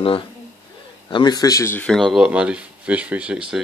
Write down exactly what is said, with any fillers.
No. How many fishes do you think I got, Maddie? Fish three sixty.